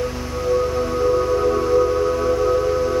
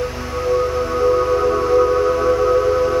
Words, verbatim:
(no speech)